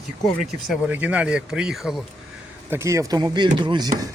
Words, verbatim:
Ті коврики все в оригіналі, як приїхало. Такий автомобіль, друзі.